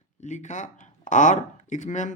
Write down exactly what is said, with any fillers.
लिखा और इसमें हम